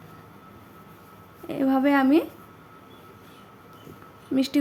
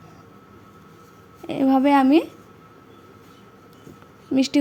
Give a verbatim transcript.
এভাবে আমি মিষ্টি